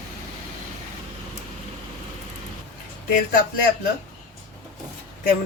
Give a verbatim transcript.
तेल तापलंय आपलं, त्यामुळे